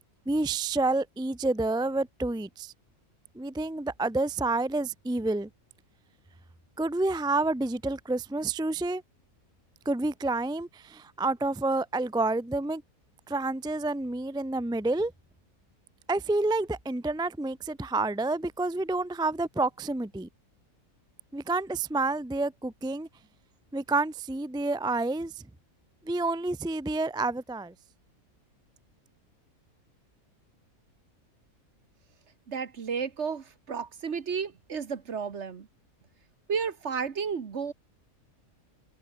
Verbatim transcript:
We shell each other with tweets. We think the other side is evil. Could we have a digital Christmas Tuesday? Could we climb out of a algorithmic branches and meet in the middle? I feel like the internet makes it harder because we don't have the proximity. We can't smell their cooking, we can't see their eyes, we only see their avatars. That lack of proximity is the problem. We are fighting